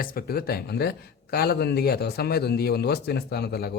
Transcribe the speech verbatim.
respect to the time ಅಂದರೆ ಕಾಲದೊಂದಿಗೆ ಅಥವಾ ಸಮಯದೊಂದಿಗೆ ಒಂದು ವಸ್ತುವಿನ ಸ್ಥಾನದಲ್ಲಾಗುವ